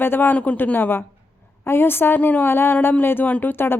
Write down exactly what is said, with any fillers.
వెధవా అనుకుంటున్నావా? అయ్యో సార్, నేను అలా అనడం లేదు అంటూ తడ